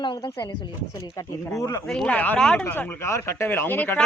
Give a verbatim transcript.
அவங்க தான் சார் சொல்லி சொல்லி கட்டியிருக்காங்க. சரிங்களா? ஃப்ராட்னு சொல்லி உங்களுக்கு யார் கட்டவே இல்ல. அவங்க